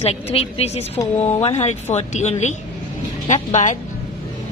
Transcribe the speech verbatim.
Like three pieces for one hundred forty only. Not bad.